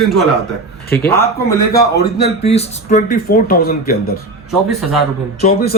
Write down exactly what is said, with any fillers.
वाला आता है, ठीक है। आपको मिलेगा original piece twenty four thousand के अंदर, चौबीस हजार रूपए चौबीस